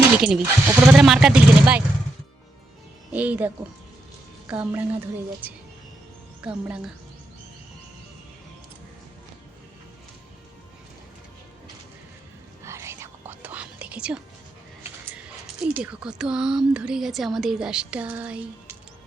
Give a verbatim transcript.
লিখে নিবি, ওপর পাতাটা মার্কার দিয়ে লিখে নে। বাই। এই দেখো কামরাঙা ধরে গেছে, কামরাঙা। আর এই দেখো কত আম, দেখেছো? এই দেখো কত আম ধরে গেছে আমাদের গাছটায়।